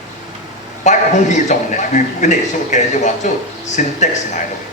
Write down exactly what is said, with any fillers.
把风气状呢，对本来所计就话做 syntax 来咯。